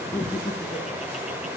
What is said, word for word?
(no speech)